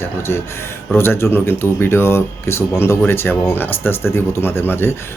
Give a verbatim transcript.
জানো যে রোজার জন্য কিন্তু ভিডিও কিছু বন্ধ করেছি এবং আস্তে আস্তে দিব তোমাদের মাঝে।